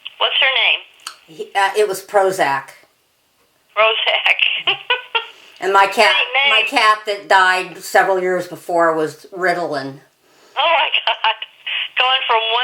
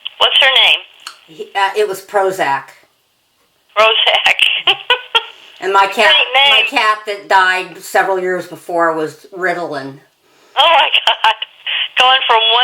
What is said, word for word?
What's her name? He, uh, it was Prozac. Prozac. And my cat, my cat that died several years before was Ritalin. Oh my God. Going from one